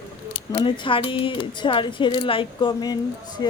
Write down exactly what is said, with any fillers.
মানে ছাড়ি ছাড়ি ছেড়ে লাইক কমেন্ট শেয়ার